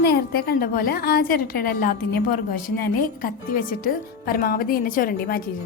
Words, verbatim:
നേരത്തെ കണ്ട പോലെ ആ ചിരട്ടയുടെ എല്ലാത്തിൻ്റെയും പുറകുവശം ഞാൻ കത്തി വെച്ചിട്ട് പരമാവധി ഇതിനെ ചുരണ്ടി മാറ്റിയിട്ടുണ്ട്.